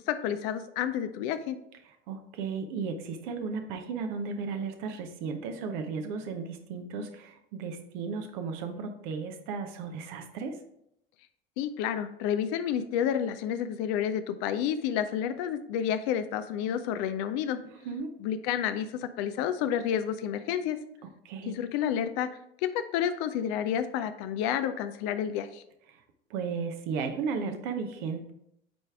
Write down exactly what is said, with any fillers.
actualizados antes de tu viaje. Ok, ¿y existe alguna página donde ver alertas recientes sobre riesgos en distintos destinos como son protestas o desastres? Sí, claro. Revisa el Ministerio de Relaciones Exteriores de tu país y las alertas de de viaje de Estados Unidos o Reino Unido. Ujú. Publican avisos actualizados sobre riesgos y emergencias. Ok, Si surge la alerta, ¿qué factores considerarías para cambiar o cancelar el viaje? pues si hay una alerta vigente.